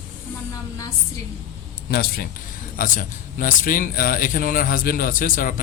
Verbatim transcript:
আমার নাম নাসরিন। নাসরিন, আচ্ছা নাসরিন, এখানে ওনার হাজবেন্ডও আছে স্যার।